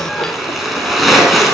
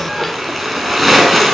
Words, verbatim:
(no speech)